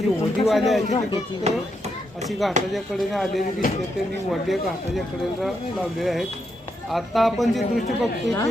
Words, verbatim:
होदीवाले अशी घाटाच्या कडेने आलेली दिसते, त्यांनी वडे घाटाच्या कडेला लावलेले आहेत. आता आपण जे दृश्य बघतोय